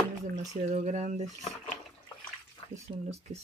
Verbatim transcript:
demasiado grandes, que son los que